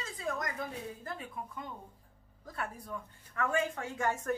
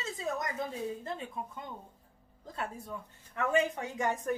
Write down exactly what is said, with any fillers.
Let me see your wife. Don't they? Don't they come come? Look at this one. I'm waiting for you guys. So